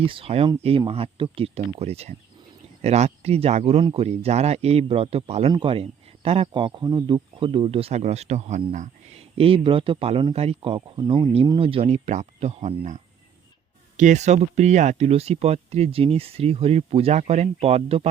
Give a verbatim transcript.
স্বয়ং এই মাহাত্ম্য কীর্তন করেছেন। রাত্রি জাগরণ করে যারা এই ব্রত পালন করেন তারা কখনো দুঃখ দুর্দশাগ্রস্ত হন না। এই ব্রত পালনকারী কখনো নিম্নজনে প্রাপ্ত হন না। কেশব প্রিয়া তুলসীপত্রে যিনি শ্রীহরির পূজা করেন, পদ্ম